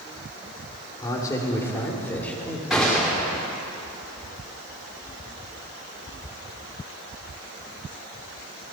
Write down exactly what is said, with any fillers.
Answer with fried fish.